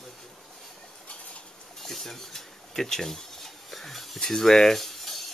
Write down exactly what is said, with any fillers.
Kitchen. Kitchen, which is where